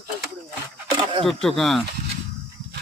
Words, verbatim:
টুকটুক। হ্যাঁ